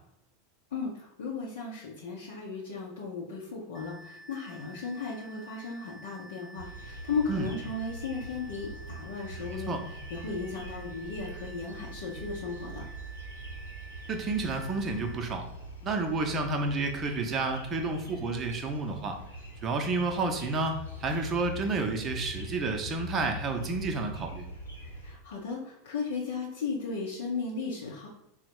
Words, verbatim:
嗯，如果像史前鲨鱼这样动物被复活了，那海洋生态就会发生很大的变化，它们可能嗯，成为新的天敌，打乱食物链，没错，也会影响到渔业和沿海社区的生活的。这听起来风险就不少。那如果像他们这些科学家推动复活这些生物的话，主要是因为好奇呢，还是说真的有一些实际的生态还有经济上的考虑？好的，科学家既对生命历史好